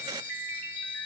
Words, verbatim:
(no speech)